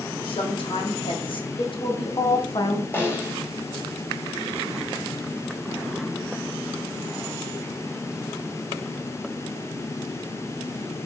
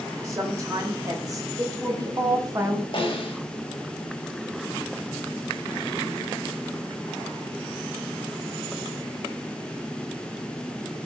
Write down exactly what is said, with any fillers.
Sometime hence it will be all found out.